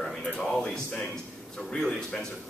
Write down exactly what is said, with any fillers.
I mean, there's all these things. It's a really expensive